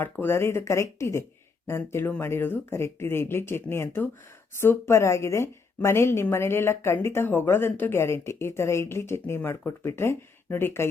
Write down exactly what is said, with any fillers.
ಮಾಡ್ಕೋದಾದ್ರೆ ಇದು ಕರೆಕ್ಟ್ ಇದೆ. ನಾನು ತೆಳು ಮಾಡಿರೋದು ಕರೆಕ್ಟ್ ಇದೆ. ಇಡ್ಲಿ ಚಟ್ನಿ ಅಂತೂ ಸೂಪರ್ ಆಗಿದೆ. ಮನೇಲಿ ನಿಮ್ಮ ಮನೇಲೆಲ್ಲ ಖಂಡಿತ ಹೊಗಳೋದಂತೂ ಗ್ಯಾರಂಟಿ. ಈ ಥರ ಇಡ್ಲಿ ಚಟ್ನಿ ಮಾಡಿಕೊಟ್ಬಿಟ್ರೆ ನೋಡಿ ಕೈ